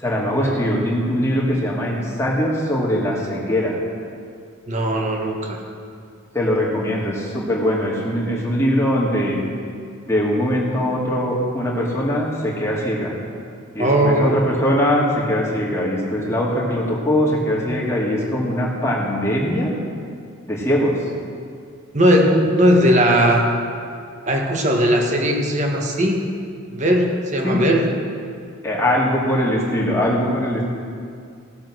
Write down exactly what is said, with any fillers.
Saramago escribió un, li- un libro que se llama Ensayos sobre la ceguera. No, no, nunca. Te lo recomiendo, es súper bueno. Es un, es un libro donde de un momento a otro una persona se queda ciega. Y después otra Oh, persona se queda ciega. Y después la otra que lo tocó se queda ciega. Y es como una pandemia de ciegos. no es, no es de la... ¿Has escuchado de la serie que se llama así? Ver, se llama Sí. Ver. Eh, algo por el estilo, algo por el estilo.